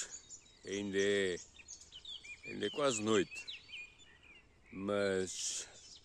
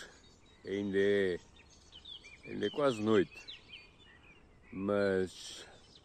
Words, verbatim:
ainda é, ainda é quase noite, mas